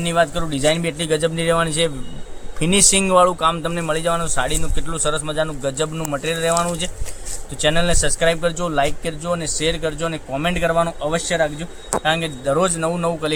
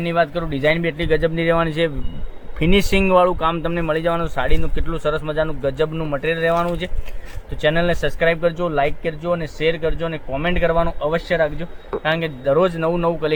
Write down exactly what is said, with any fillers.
ની વાત કરું, ડિઝાઇન બી એટલી ગજબની રહેવાની છે, ફિનિશિંગ વાળું કામ તમને મળી જવાનું, સાડીનું કેટલું સરસ મજાનું ગજબનું મટીરિયલ રહેવાનું છે। તો ચેનલને સબસ્ક્રાઈબ કરજો, લાઇક કરજો અને શેર કરજો અને કોમેન્ટ કરવાનું અવશ્ય રાખજો, કારણ કે દરરોજ નવું નવું કલેક્શન